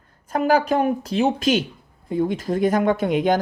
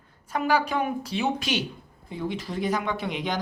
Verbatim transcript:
삼각형 디오피, 여기 두 개 삼각형 얘기하는